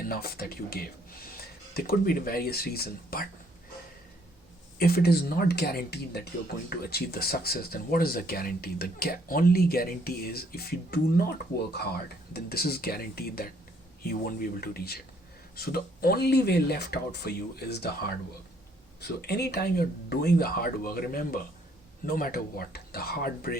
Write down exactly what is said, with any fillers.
enough that you gave. There could be various reasons, but if it is not guaranteed that you're going to achieve the success, then what is the guarantee? The ga- only guarantee is if you do not work hard, then this is guaranteed that you won't be able to reach it. So the only way left out for you is the hard work. So anytime you're doing the hard work, remember, no matter what, the heartbreak,